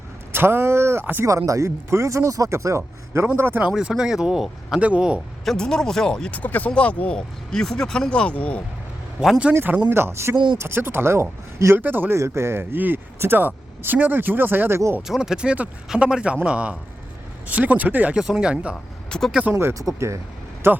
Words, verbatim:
잘 아시기 바랍니다. 보여주는 수밖에 없어요. 여러분들한테는 아무리 설명해도 안 되고 그냥 눈으로 보세요. 이 두껍게 쏜 거하고 이 후벼 파는 거하고 완전히 다른 겁니다. 시공 자체도 달라요. 이 십 배 더 걸려요. 십 배. 이 진짜 심혈을 기울여서 해야 되고, 저거는 대충 해도 한단 말이죠. 아무나. 실리콘 절대 얇게 쏘는 게 아닙니다. 두껍게 쏘는 거예요. 두껍게. 자,